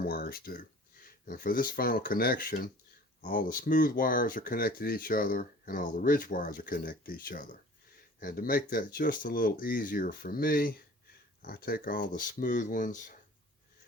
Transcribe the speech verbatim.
wires do. And for this final connection, all the smooth wires are connected to each other and all the ridge wires are connected to each other. And to make that just a little easier for me, I take all the smooth ones